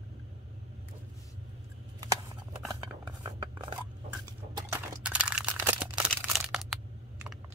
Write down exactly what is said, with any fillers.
(no speech)